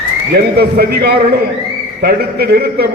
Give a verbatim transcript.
எந்த சதிகாரனும் தடுத்து நிறுத்த